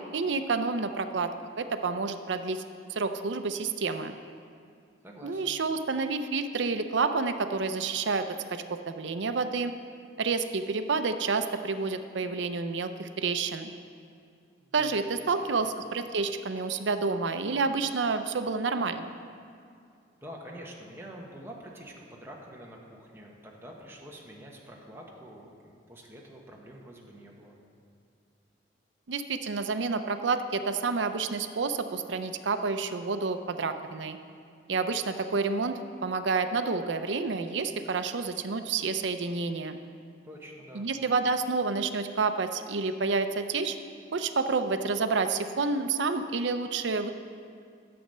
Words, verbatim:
и не экономь на прокладках. Это поможет продлить срок службы системы. Ну, Согласен. еще установи фильтры или клапаны, которые защищают от скачков давления воды. Резкие перепады часто приводят к появлению мелких трещин. Скажи, ты сталкивался с протечками у себя дома или обычно все было нормально? Да, конечно, у меня была протечка под раковиной на кухне. Тогда пришлось менять прокладку. После этого проблем вроде бы не было. Действительно, замена прокладки– это самый обычный способ устранить капающую воду под раковиной. И обычно такой ремонт помогает на долгое время, если хорошо затянуть все соединения. Точно, да. Если вода снова начнет капать или появится течь, хочешь попробовать разобрать сифон сам или лучше